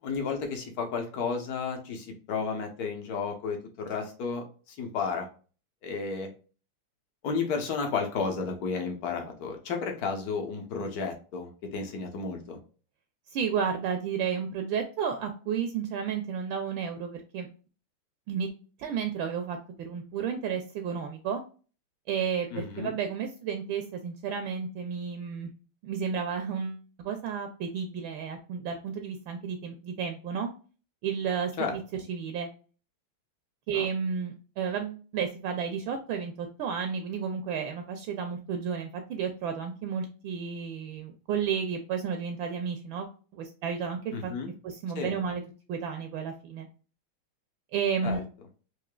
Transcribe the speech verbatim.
Ogni volta che si fa qualcosa, ci si prova a mettere in gioco e tutto il resto, si impara. E ogni persona ha qualcosa da cui ha imparato. C'è per caso un progetto che ti ha insegnato molto? Sì, guarda, ti direi un progetto a cui sinceramente non davo un euro perché inizialmente lo avevo fatto per un puro interesse economico, ehm, perché Mh-mh. vabbè come studentessa sinceramente mi mhmm, mi sembrava una cosa appetibile al pun dal punto di vista anche di tem di tempo, no, il servizio Certo. civile. Che, Ah. mhmm, ehm, vabbè si fa dai diciotto ai ventotto anni, quindi comunque è una fascia d'età molto giovane. Infatti lì ho trovato anche molti colleghi che poi sono diventati amici, no, ques ha aiutato anche il fatto Mh-mh. che fossimo bene o Sì, male tutti coetanei poi alla fine. Ehm certo.